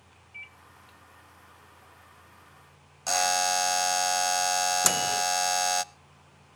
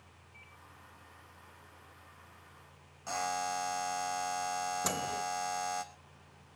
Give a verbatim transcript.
(no speech)